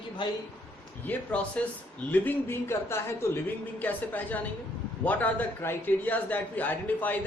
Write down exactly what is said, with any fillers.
कि भाई ये प्रोसेस लिविंग बीइंग करता है, तो लिविंग बीइंग कैसे पहचानेंगे? What are the criterias that we identify